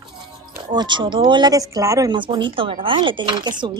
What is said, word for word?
ocho dólares, claro, el más bonito, ¿verdad? Le tenían que subir.